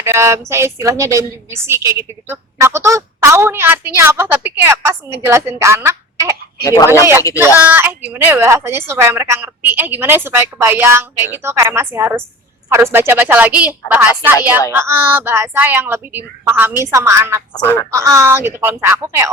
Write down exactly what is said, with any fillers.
ada misalnya istilahnya ada M B C kayak gitu-gitu. Nah aku tuh tahu nih artinya apa, tapi kayak pas ngejelasin ke anak eh ya, gimana ya, gitu ya? Nah, eh gimana ya bahasanya supaya mereka ngerti, eh gimana ya supaya kebayang kayak ya. Gitu, kayak masih harus harus baca-baca lagi bahasa yang ya. uh, bahasa yang lebih dipahami sama anak, sama so, anak uh, gitu. Kalau misalnya aku kayak